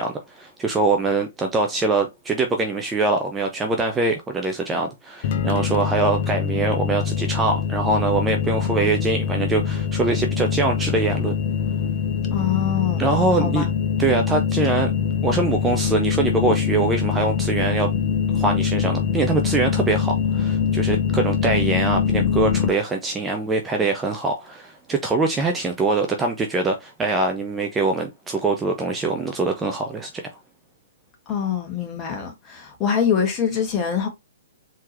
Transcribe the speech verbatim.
样的，就说我们等到期了绝对不跟你们续约了，我们要全部单飞或者类似这样的，然后说还要改名，我们要自己唱，然后呢我们也不用付违约金，反正就说了一些比较降智的言论。哦，然后你对啊，他既然我是母公司，你说你不给我续约，我为什么还用资源要花你身上呢？并且他们资源特别好，就是各种代言啊，并且歌出的也很勤 ，M V 拍的也很好。就投入钱还挺多的，但他们就觉得，哎呀，你们没给我们足够多的东西，我们能做得更好，类似这样。哦，明白了，我还以为是之前